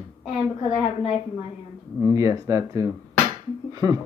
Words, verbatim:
And because I have a knife in my hand. Yes, that too.